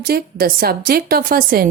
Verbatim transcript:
The subject of a sentence